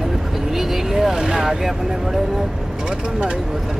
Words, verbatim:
खजूरी दे ले और ना आगे अपने बड़े ने बहुत मारी बोतल